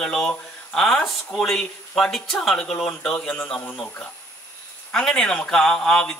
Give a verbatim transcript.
ആ സ്കൂളിൽ പഠിച്ച ആളുകളോ ഉണ്ടോ എന്ന് നമ്മൾ നോക്കാം. അങ്ങനെ നമുക്ക് ആ ആ